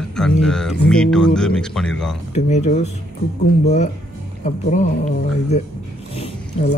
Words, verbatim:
And meet வந்து mix பண்ணியிருக்காங்க. Tomatoes, cucumber, அப்புறம் இது